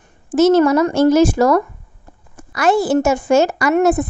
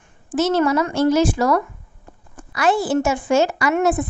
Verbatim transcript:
దీన్ని మనం ఇంగ్లీష్లో ఐ ఇంటర్ఫేర్ అన్నెసెసరీ